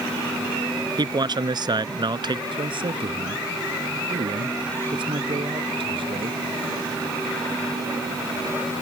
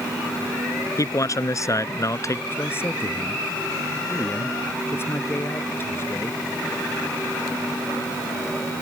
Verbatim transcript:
Keep watch on this side, and I'll take... That's what I said to him. Here we go. It's my day out Tuesday.